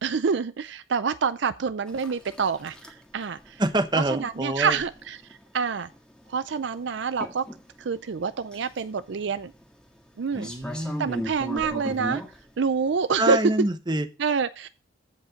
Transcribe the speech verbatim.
แต่ว่าตอนขาดทุนมันไม่มีไปต่อไง อา เพราะฉะนั้นโอเนี่ย ค่ะ ้ อา เพราะฉะนั้นนะ เราก็ คือถือว่าตรงเนี้ยเป็นบทเรียน อืม Espresso แต่มัน when แพ you ง pour มาก it เลยover นะ milk? รู้ ใช่ นั่นน่ะสิ เออ